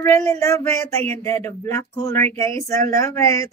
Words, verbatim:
Really love it. Ayan, the black color, guys. I love it.